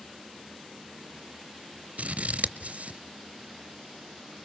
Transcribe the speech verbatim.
(no speech)